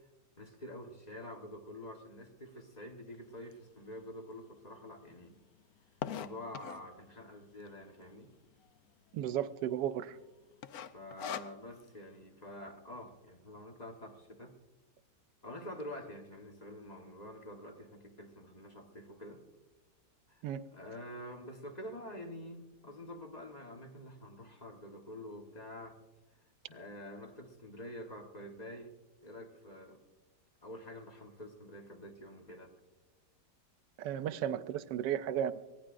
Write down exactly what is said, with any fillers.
ناس كتير قوي في الشارع وجدة كله، عشان ناس كتير في الصعيد بتيجي تصيف في اسكندريه وجدة كله، فبصراحه لا يعني الموضوع كان خانقه بزياده يعني فاهمني. بالظبط، يبقى اوفر. فبس يعني فا اه يعني إحنا لو نطلع نطلع في الشتاء او نطلع دلوقتي يعني فاهمني، نستغل الموضوع نطلع دلوقتي، احنا كده كده لسه مدخلناش على الصيف وكده. مم. آه بس لو كده بقى يعني عاوزين نظبط بقى الم- الأماكن اللي احنا هنروحها الجو ده كله وبتاع. آه مكتبة اسكندرية، قلعة قايتباي، ايه رأيك في أول حاجة نروحها مكتبة اسكندرية كبداية يوم وكده؟ آه، ماشية. مكتبة اسكندرية حاجة